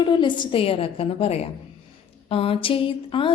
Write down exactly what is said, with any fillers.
To do list തയ്യാറാക്കാമെന്ന് പറയാം. ചെയ് ആ